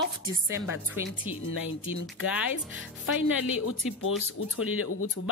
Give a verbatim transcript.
of December twenty nineteen. Guys, finally uthi Boss utholile ukuthi